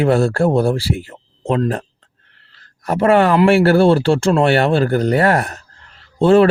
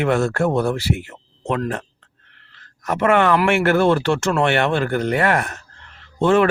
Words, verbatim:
வகுக்க உதவி செய்யும் ஒன்று. அப்புறம் அம்மைங்கிறது ஒரு தொற்று நோயாகவும் இருக்குது இல்லையா. ஒரு